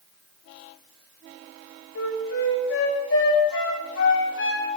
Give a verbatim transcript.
(no speech)